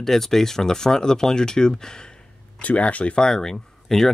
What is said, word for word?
dead space from the front of the plunger tube to actually firing. And you're